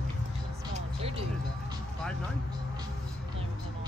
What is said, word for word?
Five nine.